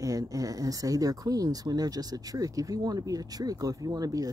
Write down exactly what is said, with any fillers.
and, and, and say they're queens when they're just a trick. If you want to be a trick, or if you want to be a